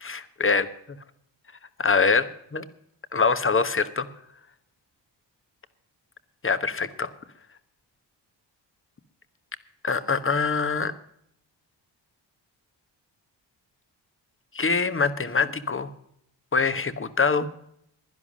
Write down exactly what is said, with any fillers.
Bien. A ver. Vamos a dos, ¿cierto? Ya, perfecto. Ah, ah, ah. ¿Qué matemático fue ejecutado